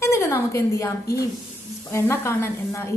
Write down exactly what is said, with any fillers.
എന്നിട്ട് നമുക്ക് എന്ത് ചെയ്യാം, ഈ എണ്ണ കാണാൻ എന്ന ഈ